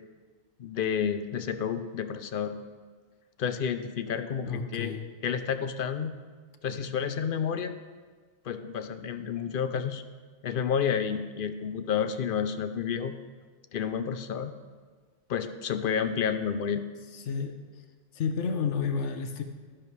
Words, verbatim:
de, de C P U, de procesador. Entonces, identificar como que Ok. qué, qué le está costando. Entonces, si suele ser memoria, pues bastante- en, en muchos de los casos es memoria y, y el computador, si no es, no es muy viejo, tiene un buen procesador, pues se puede ampliar la memoria. Sí, sí, pero no igual estoy